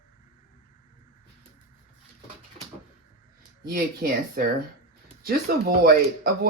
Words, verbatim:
Yeah, Cancer. Just avoid, avoid